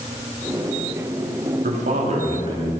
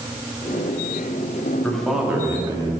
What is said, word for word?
Her father had been